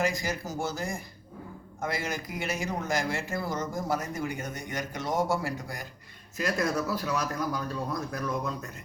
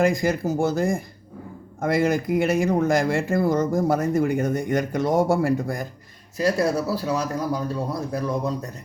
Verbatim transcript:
சேர்க்கும்போது அவைகளுக்கு இடையில் உள்ள வேற்றுமை உறவு மறைந்து விடுகிறது. இதற்கு லோபம் என்று பெயர். சேர்த்து எழுதப்போ சில வார்த்தைகள்லாம் மறைஞ்சு போகும். அது பேர் லோபம்னு பேர்.